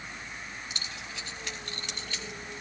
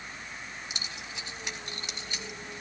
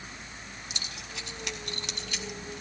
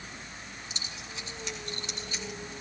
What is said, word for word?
(no speech)